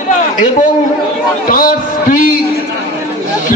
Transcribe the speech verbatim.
এবং তার স্ত্রী